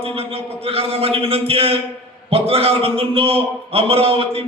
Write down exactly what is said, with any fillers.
पत्रकारांना माझी विनंती आहे, पत्रकार बंधूंनो, अमरावती